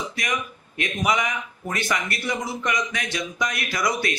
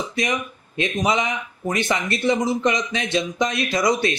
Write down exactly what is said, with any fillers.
सत्य हे तुम्हाला कोणी सांगितलं म्हणून कळत नाही, जनता ही ठरवते